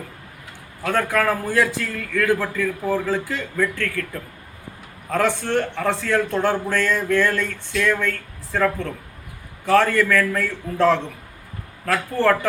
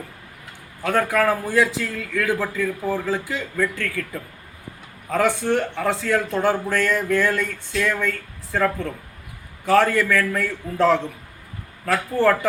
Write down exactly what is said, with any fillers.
அதற்கான முயற்சியில் ஈடுபட்டிருப்பவர்களுக்கு வெற்றி கிட்டும். அரசு அரசியல் தொடர்புடைய வேலை சேவை சிறப்புறும். காரிய மேன்மை உண்டாகும். நட்பு வட்ட